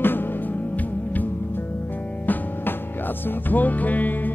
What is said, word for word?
got some cocaine.